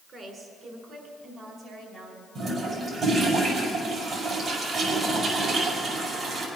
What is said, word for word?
Grace gave a quick, involuntary nod.